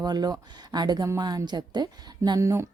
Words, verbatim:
వాళ్ళు అడగమ్మా అని చెప్తే నన్ను